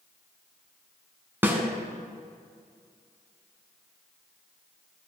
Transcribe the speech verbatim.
(no speech)